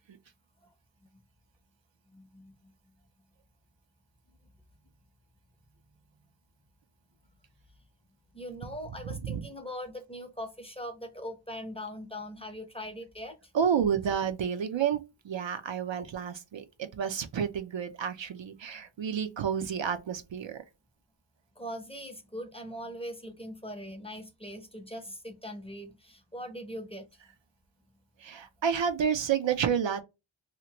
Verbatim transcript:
You know, I was thinking about that new coffee shop that opened downtown. Have you tried it yet? Oh, the Daily Grind? Yeah, I went last week. It was pretty good actually. Really cozy atmosphere. Cozy is good. I'm always looking for a nice place to just sit and read. What did you get? I had their signature latte